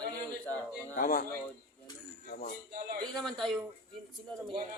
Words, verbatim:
Tama. Tama. Hindi naman tayo, sila naman